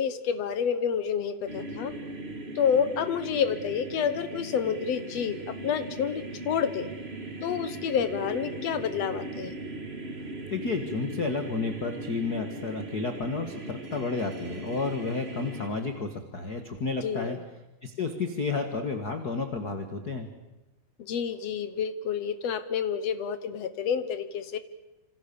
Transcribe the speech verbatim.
इसके बारे में भी मुझे नहीं पता था। तो अब मुझे ये बताइए कि अगर कोई समुद्री जीव अपना झुंड छोड़ दे, तो उसके व्यवहार में क्या बदलाव आते हैं? देखिए, झुंड से अलग होने पर जीव में अक्सर अकेलापन और सतर्कता बढ़ जाती है और वह कम सामाजिक हो सकता है या छुपने जी। लगता है। इससे उसकी सेहत और व्यवहार दोनों प्रभावित होते हैं। जी, जी, बिल्कुल, ये तो आपने मुझे बहुत ही बेहतरीन तरीके से